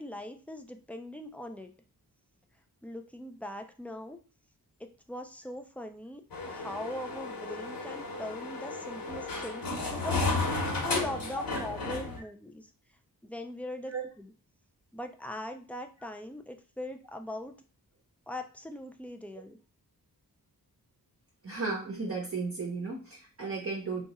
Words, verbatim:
life is dependent on it. Looking back now, it was so funny how our brain can turn the simplest things into the full of the horror movies when we are the kid. But at that time, it felt about absolutely real. Huh, that's insane, you know. And I can totally